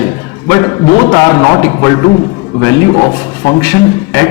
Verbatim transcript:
but both are not equal to value of function at